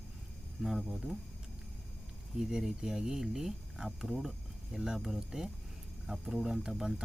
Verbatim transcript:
ನೋಡ್ಬೋದು. ಇದೇ ರೀತಿಯಾಗಿ ಇಲ್ಲಿ ಅಪ್ರೂವ್ಡ್ ಎಲ್ಲ ಬರುತ್ತೆ. ಅಪ್ರೂವ್ಡ್ ಅಂತ ಬಂತ